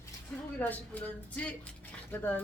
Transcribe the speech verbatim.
태국이라 하실 분은 찌, 그 다음에